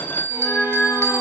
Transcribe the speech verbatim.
(no speech)